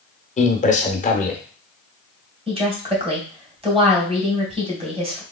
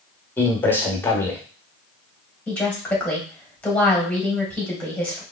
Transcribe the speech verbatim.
Impresentable. He dressed quickly, the while reading repeatedly his